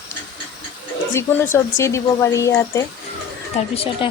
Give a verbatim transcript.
যিকোনো চব্জি দিব পাৰি ইয়াতে। তাৰপিছতে